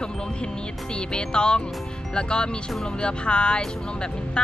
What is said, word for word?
ชมรมเทนนิสสีเบตองแล้วก็มีชมรมเรือพายชมรมแบดมินตัน